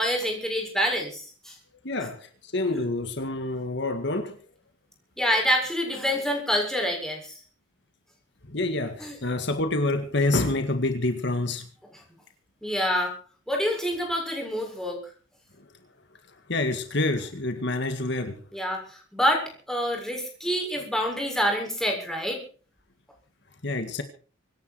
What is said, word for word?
Lawyers encourage balance. Yeah, same do. Some what don't. Yeah, it actually depends on culture, I guess. Yeah, yeah. Uh, supportive workplace make a big difference. Yeah. What do you think about the remote work? Yeah, it's great. It managed well. Yeah, but uh, risky if boundaries aren't set, right? Yeah, exactly.